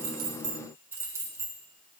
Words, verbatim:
(no speech)